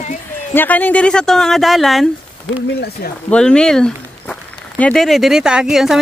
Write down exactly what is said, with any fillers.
Nya kaning diri sa to nga dalan. Bulmil na siya. Bulmil. Nya diri diri taagi unsa